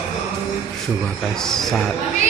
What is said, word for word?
Sudah guys, saat